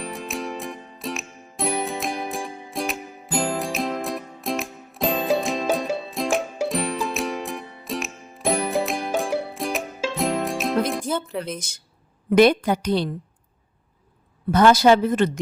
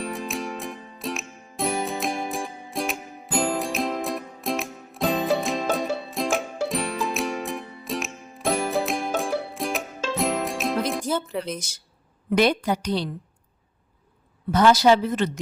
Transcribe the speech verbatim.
Vidya Pravesh day thirteen భాషాభివృద్ధి